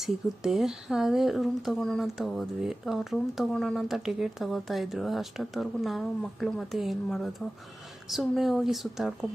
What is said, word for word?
ಸಿಗುತ್ತೆ. ಅದೇ ರೂಮ್ ತೊಗೊಳೋಣ ಅಂತ ಹೋದ್ವಿ. ಅವ್ರು ರೂಮ್ ತೊಗೊಳೋಣ ಅಂತ ಟಿಕೆಟ್ ತೊಗೋತಾಯಿದ್ರು. ಅಷ್ಟೊತ್ತವರೆಗೂ ನಾವು ಮಕ್ಕಳು ಮತ್ತು ಏನು ಮಾಡೋದು, ಸುಮ್ಮನೆ ಹೋಗಿ ಸುತ್ತಾಡ್ಕೊಂಡು